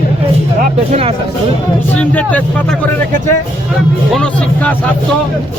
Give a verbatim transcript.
মুসলিমদের তেজপাতা করে রেখেছে, কোনো শিক্ষা স্বাস্থ্য